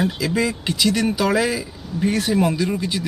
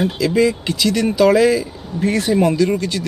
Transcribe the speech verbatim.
एबे किछि दिन तले भी से मंदिर किछि